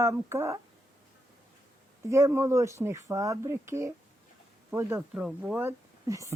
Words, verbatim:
Ямка, дві молочних фабрики, водопровод.